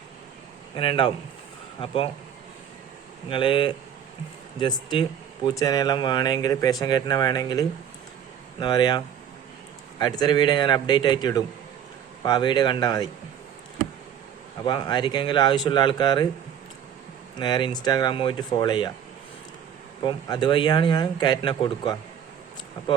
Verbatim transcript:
ഇങ്ങനെ ഉണ്ടാവും. അപ്പോൾ നിങ്ങൾ ജസ്റ്റ് പൂച്ചേനെല്ലാം വേണമെങ്കിൽ പേശൻ കയറ്റിനെ വേണമെങ്കിൽ എന്താ പറയുക അടുത്തൊരു വീഡിയോ ഞാൻ അപ്ഡേറ്റ് ആയിട്ട് ഇടും. അപ്പോൾ ആ വീഡിയോ കണ്ടാൽ മതി. അപ്പോൾ ആർക്കെങ്കിലും ആവശ്യമുള്ള ആൾക്കാർ നേരെ ഇൻസ്റ്റാഗ്രാം പോയിട്ട് ഫോളോ ചെയ്യുക. അപ്പം അതുവഴിയാണ് ഞാൻ കാറ്റിനെ കൊടുക്കുക. അപ്പോൾ